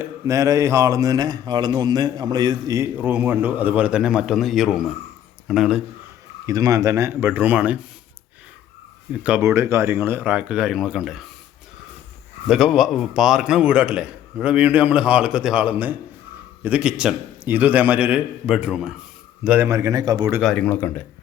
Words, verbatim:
നേരെ ഈ ഹാളിൽ നിന്ന് തന്നെ ഹാളിൽ നിന്ന് ഒന്ന് നമ്മൾ ഈ ഈ റൂം കണ്ടു, അതുപോലെ തന്നെ മറ്റൊന്ന് ഈ റൂം കണ്ടങ്ങൾ. ഇതും അങ്ങനെ തന്നെ ബെഡ്റൂമാണ്. കബോർഡ് കാര്യങ്ങൾ റാക്ക് കാര്യങ്ങളൊക്കെ ഉണ്ട്. ഇതൊക്കെ പാർക്കുന്ന വീടാട്ടില്ലേ. ഇവിടെ വീണ്ടും നമ്മൾ ഹാളിലെത്തി. ഹാളിൽ നിന്ന് ഇത് കിച്ചൺ, ഇതും ഇതേമാതിരി ഒരു ബെഡ്റൂം. ഇത് അതേമാതിരി തന്നെ കബോർഡ് കാര്യങ്ങളൊക്കെ ഉണ്ട്.